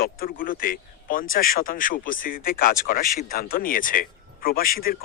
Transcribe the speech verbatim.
দপ্তরগুলোতে পঞ্চাশ শতাংশ উপস্থিতিতে কাজ করার সিদ্ধান্ত নিয়েছে। প্রবাসীদের